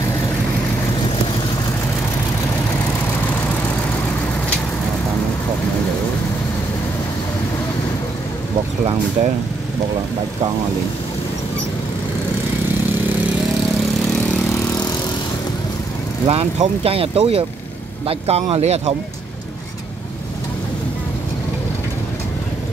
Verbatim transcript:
bọc lăng thế bọc là bạch con rồi liền lan thông chăng nhà túi rồi bạch con rồi liền thông